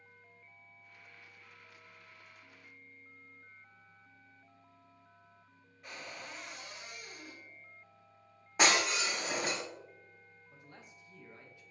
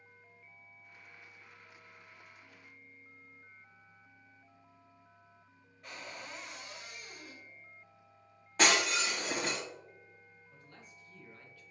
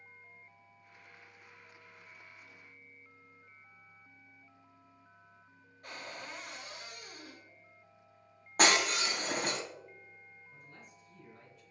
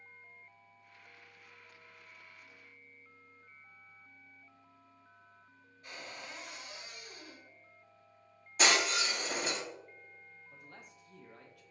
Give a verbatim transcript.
But last year I